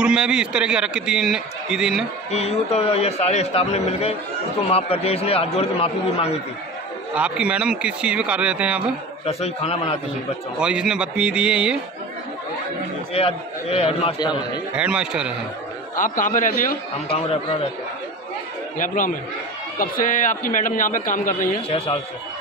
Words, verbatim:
में भी इस तरह की हरकत की थी इनने यूँ तो ये सारे स्टाफ ने मिल गए उसको माफ़ कर दिया, इसलिए हाथ जोड़ के माफ़ी भी मांगी थी। आपकी मैडम किस चीज़ में कर रहे थे यहाँ पे? रसोई खाना बनाते थे बच्चों। और इसने बदतमीजी दी है ये ये हेडमास्टर है। हेडमास्टर है। आप कहाँ पे रहते हो? हम गाँव रेपरा रहते हैं। रेपरा में। कब से आपकी मैडम यहाँ पे काम कर रही हैं? छः साल से।